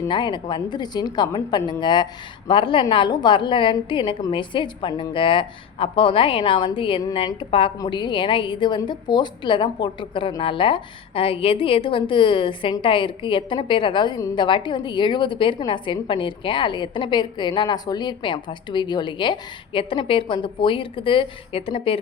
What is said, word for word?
எனக்கு வந்துருச்சுன்னு கமெண்ட் பண்ணுங்கள். வரலனாலும் வரலன்ட்டு எனக்கு மெசேஜ் பண்ணுங்கள். அப்போ தான் நான் வந்து என்னன்ட்டு பார்க்க முடியும். ஏன்னா இது வந்து போஸ்ட்டில் தான் போட்டிருக்கிறதுனால எது எது வந்து சென்ட் ஆகிருக்கு, எத்தனை பேர், அதாவது இந்த வாட்டி வந்து எழுபது பேருக்கு நான் சென்ட் பண்ணியிருக்கேன். அதில் எத்தனை பேருக்கு, ஏன்னா நான் சொல்லியிருப்பேன் ஃபஸ்ட் வீடியோலேயே எத்தனை பேருக்கு வந்து போயிருக்குது, எத்தனை பேருக்கு